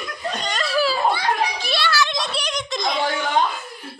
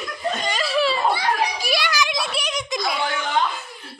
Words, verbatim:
କିଏ ହାରିଲେ କିଏ ଜିତିଲେ?